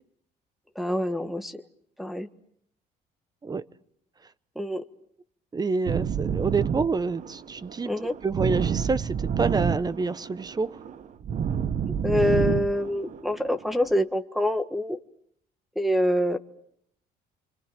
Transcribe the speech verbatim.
Bah, ouais, non, moi aussi, pareil. Ouais. Mmh. Et heu, c'est honnêtement, heu, tu tu te dis Mmh peut-être mh. que voyager seul, c'est peut-être pas la la meilleure solution. Hem, enfin franchement, ça dépend quand, où et heu